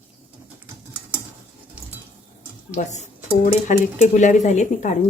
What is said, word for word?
बस थोडे हलके गुलाबी झालेत, मी काढून